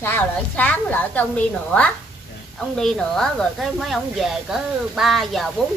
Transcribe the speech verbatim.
Sao lại sáng lại cái ông đi nữa, ông đi nữa rồi cái mấy ông về cỡ ba giờ bốn